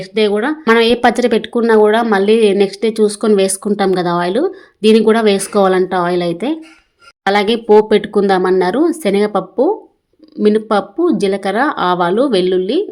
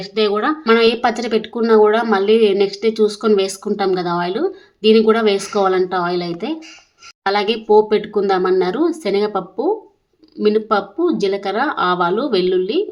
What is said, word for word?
Next day కూడా మనం ఏ పచ్చడి పెట్టుకున్నా కూడా మళ్ళీ నెక్స్ట్ డే చూసుకొని వేసుకుంటాం కదా ఆయిల్, దీనికి కూడా వేసుకోవాలంట ఆయిల్ అయితే. అలాగే పోపు పెట్టుకుందామన్నారు. శనగపప్పు, మినపప్పు, జీలకర్ర, ఆవాలు, వెల్లుల్లి,